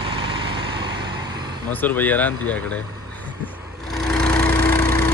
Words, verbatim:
मसूर भैया रान तिच्याकडे